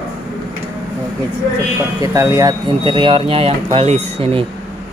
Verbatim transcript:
Oke, coba kita lihat interiornya yang balis ini.